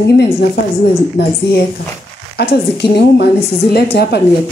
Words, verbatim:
Zingine zinafaa ziwe nazieka. Hata zikiniuma nisizilete hapa ni